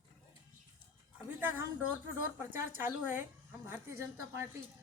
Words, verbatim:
अभी तक हम door to door प्रचार चालू है। हम भारतीय जनता पार्टी